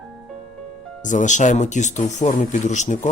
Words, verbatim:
Залишаємо тісто у формі під рушником